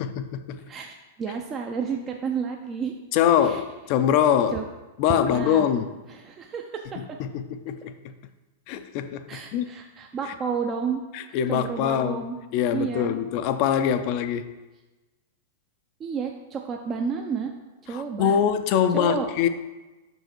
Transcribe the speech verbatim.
Biasa dari singkatan lagi. Co, Combro, Cob Ba, Coba. Bagong. Bakpao dong. Iya, Combro bakpao. bagong. Iya, betul, Iya. betul. Apalagi, apalagi. Iya, coklat banana. Coba. Oh, coba Co. cake.